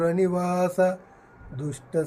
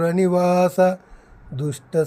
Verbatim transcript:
నివాస దుష్ట